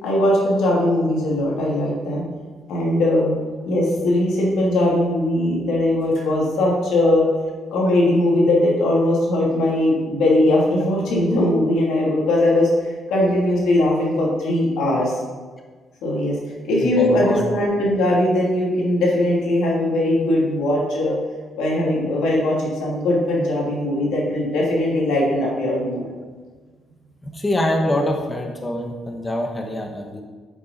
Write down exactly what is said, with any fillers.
I watch Punjabi movies a lot. I like them. And uh, yes, the recent Punjabi movie that I watched was such a comedy movie that it almost hurt my belly after watching the movie, and I because I was continuously laughing for three hours. So yes, if Oh you God. understand Punjabi, then you can definitely have a very good watch uh, while having while watching some good Punjabi movie that will definitely lighten up your mood. See, I have a lot of friends over in Punjab and Haryana.